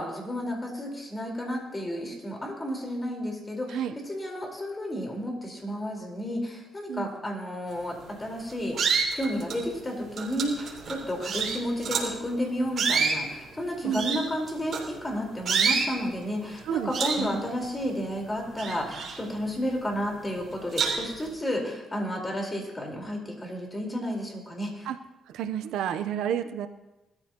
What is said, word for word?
自分は長続きしないかなっていう意識もあるかもしれないんですけど、はい。別にあのそういうふうに思ってしまわずに、何うん。かあの新しい興味が出てきた時にちょっと軽い気持ちで取り組んでみようみたいな、そんな気軽な感じでいいかなって思いましたのでね、そうなんか今ですね。度新しい出会いがあったらちょっと楽しめるかなっていうことで、少しずつあの新しい世界にも入っていかれるといいんじゃないでしょうかね。あ、わかりました。いろいろありがとうございます。